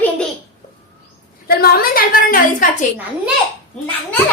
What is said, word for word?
they'll మా అమ్మని తలపరండి తీసుకొచ్చి నన్నే నన్నే